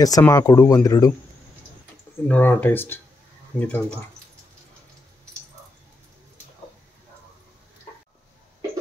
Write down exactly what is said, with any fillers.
S M ಹಾಕೊಡು ಒಂದೆರಡು ನೋಡೋಣ taste ಹೆಂಗಿದೆ ಅಂತ.